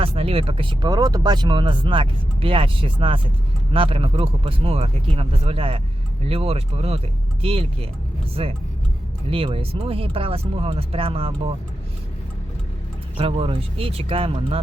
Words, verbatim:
У нас на лівий покажчик повороту бачимо у нас знак п'ять шістнадцять, напрямок руху по смугах, який нам дозволяє ліворуч повернути тільки з лівої смуги. Права смуга у нас прямо або праворуч. І чекаємо на